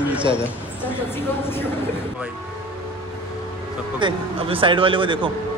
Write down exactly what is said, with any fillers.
भाई सबको, अब इस साइड वाले को देखो।